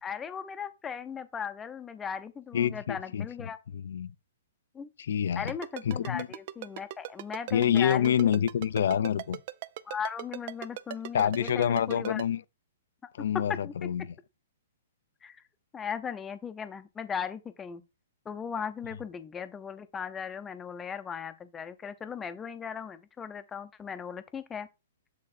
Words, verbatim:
अरे वो मेरा फ्रेंड है पागल, मैं जा रही थी तो वो छी, मुझे छी, अचानक छी, मिल छी, गया। छी, हुँ, छी अरे यार। मैं सच में जा रही थी, मैं कहीं मैं ये कहीं ये जा रही उम्मीद नहीं थी। थी तुमसे यार मेरे को। मारूँगी मैं मैंने सुन नहीं होती है, शादीशुदा चल मर्दों कोई को बात तुम तुम ऐसा करोगी नहीं। यार। ऐसा नहीं है, ठीक है ना, मैं जा रही थी कहीं, तो वो वहां से मेरे को दिख गया, तो बोल रहे कहाँ जा रहे हो, मैंने बोला यार वहां यहाँ तक जा रही हूँ, कह रहे चलो मैं भी वहीं जा रहा हूँ, मैं भी छोड़ देता हूँ, तो मैंने बोला ठीक है।